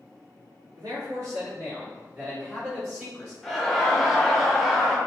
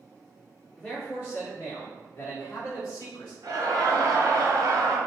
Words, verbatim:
Therefore set it down, that in habit of secrecy